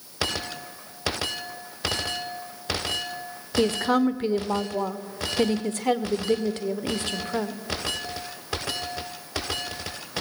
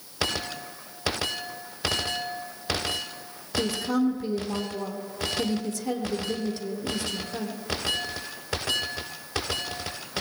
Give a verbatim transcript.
"Please come," repeated Magua, bending his head with the dignity of an Eastern crown.